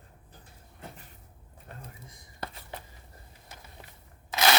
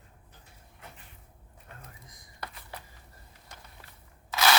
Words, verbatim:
Ayos.